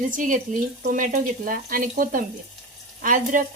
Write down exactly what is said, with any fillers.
मिरची घेतली, टोमॅटो घेतला आणि कोथिंबीर, अद्रक